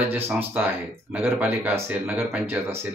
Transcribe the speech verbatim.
जे संस्था आहेत, नगरपालिका असेल, नगरपंचायत असेल,